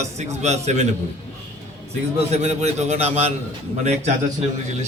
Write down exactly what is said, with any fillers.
six বা সেভেনে পড়ি সিক্স বা সেভেনে পড়ি তখন আমার মানে এক চাচা ছিলেন, উনি ছিলেন